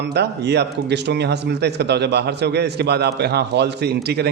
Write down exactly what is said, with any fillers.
ये आपको guest room यहाँ से मिलता है। इसका दरवाजा बाहर से हो गया। इसके बाद आप यहाँ हॉल से एंट्री करेंगे।